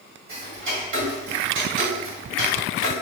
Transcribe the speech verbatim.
(no speech)